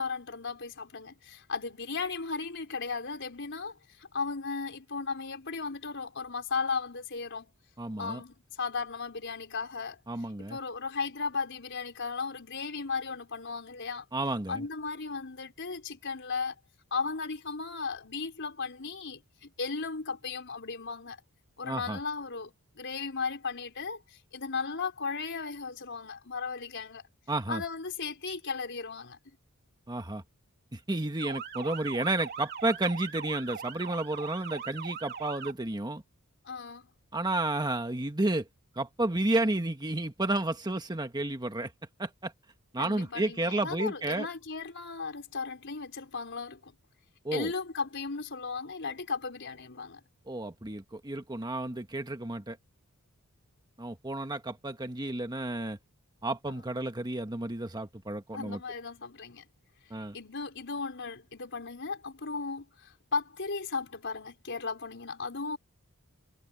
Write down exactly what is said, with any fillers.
Restaurant இருந்தா போய் சாப்பிடுங்க. அது பிரியாணி மாரின்னு கிடையாது. அது எப்படின்னா, அவங்க இப்போ நம்ம எப்படி வந்துட்டு ஒரு ஒரு மசாலா வந்து செய்றோம். ஆமா. ஆம் சாதாரணமா பிரியாணிக்காக. ஆமாங்க. இப்போ ஒரு ஒரு ஹைதராபாதி பிரியாணிக்காகலாம் ஒரு கிரேவி மாரி ஒண்ணு பண்ணுவாங்க இல்லையா? ஆமாங்க. அந்த மாரி வந்துட்டு சிக்கன்ல அவங்க அதிகமா பீஃப்ல பண்ணி எள்ளும் கப்பையும் அப்படிம்பாங்க. ஒரு ஆஹா. நல்லா ஒரு கிரேவி மாரி பண்ணிட்டு, இத நல்லா குழைய வேக வச்சுருவாங்க, மரவள்ளிக்கிழங்க. ஆஹா. அத வந்து சேர்த்தி கிளறிருவாங்க. ஆஹா! இது எனக்கு மொத முறை. ஏன்னா எனக்கு கப்ப, கஞ்சி தெரியும். இந்த சபரிமலை போறதுனால இந்த கஞ்சி, கப்பா வந்து தெரியும். ஆ. ஆனா இது கப்ப பிரியாணி இன்னைக்கு இப்ப தான் ஃபர்ஸ்ட்டு ஃபர்ஸ்ட்டு நான் கேள்விப்படுறேன். நானும் கண்டிப்பா. நெறைய நீங்க கேரளா ஏதாவது ஒரு போயிருக்கேன். எல்லா கேரளா ரெஸ்டாரண்ட்லயும் வச்சிருப்பாங்களா இருக்கும். ஓ! எள்ளும் கப்பையும்னு சொல்லுவாங்க. இல்லாட்டி கப்ப பிரியாணிம்பாங்க. ஓ! அப்படி இருக்கும். இருக்கும். நான் வந்து கேட்டுருக்க மாட்டேன். நாம போனோம்னா கப்ப, கஞ்சி இல்லன்னா ஆப்பம், கடலைக்கறி அந்த மாரி தான் சாப்பிட்டு பழக்கம் அந்த நமக்கு. மாரி தான் சாப்பிடுறீங்க. ஆ. இது இது ஒண்ணு இது பண்ணுங்க. அப்புறம் பத்திரி சாப்பிட்டு பாருங்க, கேரளா போனீங்கன்னா. அதுவும்